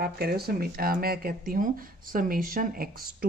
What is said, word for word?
आप कह रहे हो, मैं कहती हूँ समेशन एक्स टू।